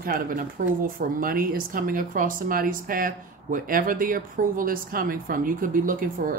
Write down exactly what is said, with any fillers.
kind of an approval for money is coming across somebody's path. Wherever the approval is coming from, you could be looking for